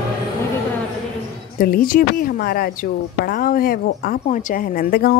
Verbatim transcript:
तो लीजिए भी हमारा जो पड़ाव है वो आ पहुंचा है नंदगांव।